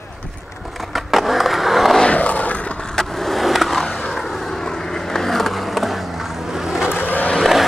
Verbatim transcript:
(no speech)